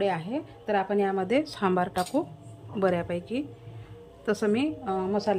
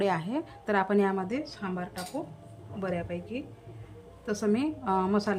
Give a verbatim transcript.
आहे. तर आपण यामध्ये सांबार टाकू बऱ्यापैकी. तसं मी मसाला